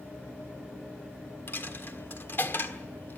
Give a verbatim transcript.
(no speech)